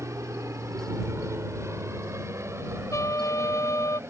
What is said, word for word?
(no speech)